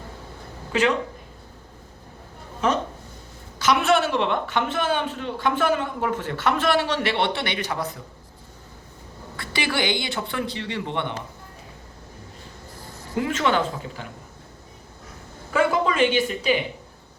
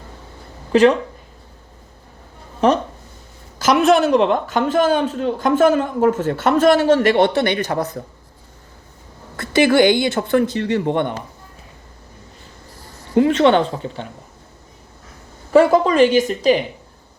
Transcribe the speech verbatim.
그죠? 어? 감소하는 거 봐봐. 감소하는 함수도, 감소하는 걸 보세요. 감소하는 건 내가 어떤 A를 잡았어. 그때 그 A의 접선 기울기는 뭐가 나와? 음수가 나올 수밖에 없다는 거야. 그러니까 거꾸로 얘기했을 때